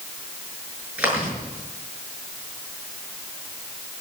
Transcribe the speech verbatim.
(no speech)